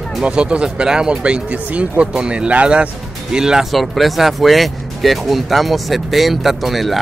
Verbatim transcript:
Nosotros esperábamos veinticinco toneladas y la sorpresa fue que juntamos setenta toneladas.